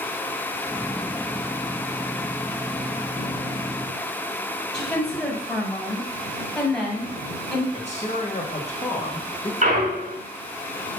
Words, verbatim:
She considered for a moment, and then, in... It's Scenario of time.